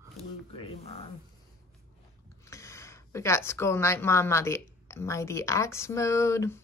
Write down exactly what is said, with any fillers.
Blue Greymon. We got Skull Knight Mon, Mighty, Mighty Axe Mode.